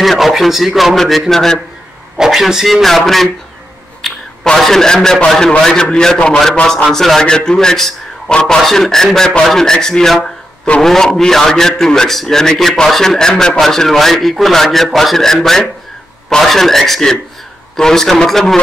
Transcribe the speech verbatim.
Option C को हमने देखना है। ऑप्शन सी में आपने partial M by partial Y जब लिया तो हमारे पास आंसर आ गया टू एक्स, और partial N by partial x लिया तो वो भी आ गया टू एक्स, यानी कि partial M by partial Y equal आ गया partial N by partial x के। तो इसका मतलब हुआ